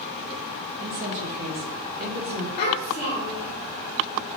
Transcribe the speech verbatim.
That's such a case. They put some